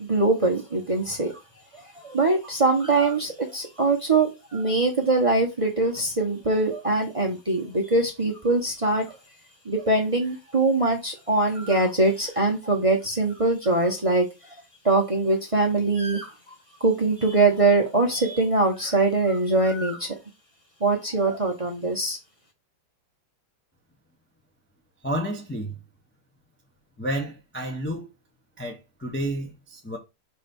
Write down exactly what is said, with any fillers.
global, you can say. But sometimes it's also make the life little simple and empty because people start depending too much on gadgets and forget simple joys like talking with family, cooking together, or sitting outside and enjoy nature. What's your thought on this? Honestly, when I look at today's wo-